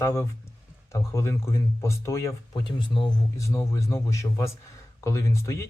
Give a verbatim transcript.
ставив, там хвилинку він постояв, потім знову і знову і знову, щоб у вас, коли він стоїть,